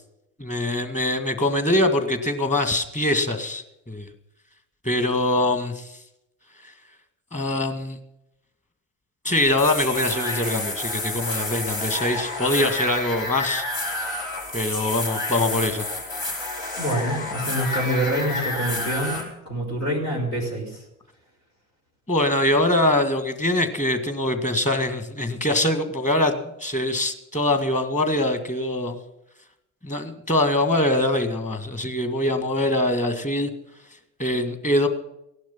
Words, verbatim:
Me, me- me convendría porque tengo más piezas. eh, pero... am, sí, la verdad me conviene hacer un intercambio, así que te compro la Reina en B seis. Podría hacer algo más, pero vamos, vamos por eso. Bueno, hacemos cambio de reino, yo como peón, como tu reina en B seis. Bueno, y ahora lo que tiene es que tengo que pensar en, en qué hacer, porque ahora se, es- toda mi vanguardia quedó, no, toda mi vanguardia era de rey nada más, así que voy a mover al alfil en E dos